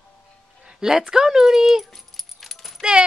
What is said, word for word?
Let's go, Noonie! There!